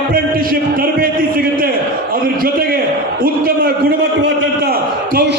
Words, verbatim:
Apprenticeship ತರಬೇತಿ ಸಿಗುತ್ತೆ. ಅದ್ರ ಜೊತೆಗೆ ಉತ್ತಮ ಗುಣಮಟ್ಟವಾದಂತ ಕೌಶಲ್ಯ